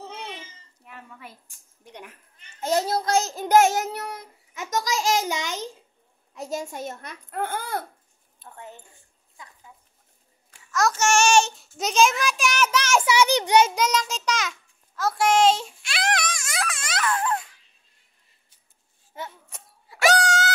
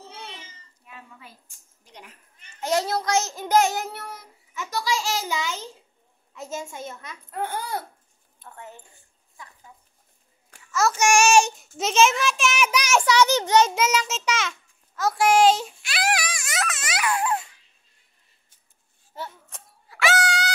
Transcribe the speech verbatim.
Yan, okay. Hindi ka na. Ayan yung kay, hindi, ayan yung, ato kay Eli. Ayan sa'yo, ha? Oo. Okay. Saksak. Okay. Bigay mo, Tada. Sorry, blurred na lang kita. Okay. Ah! Ah! Ah!